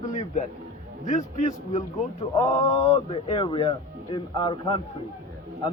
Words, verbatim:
believe that this peace will go to all the area in our country.